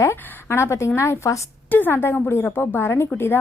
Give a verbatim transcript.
ஆனால் பார்த்தீங்கன்னா ஃபஸ்ட்டு சந்தகம் பிடிக்கிறப்போ பரணி குட்டி தான்